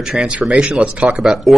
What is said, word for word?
transformation. Let's talk about